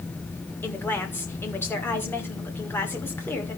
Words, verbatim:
In the glance in which their eyes met in the looking-glass, it was clear that